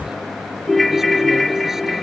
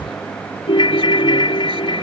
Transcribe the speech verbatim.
This was known as the state.